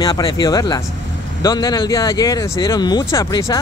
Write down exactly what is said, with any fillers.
me ha parecido verlas. Donde en el día de ayer se dieron mucha prisa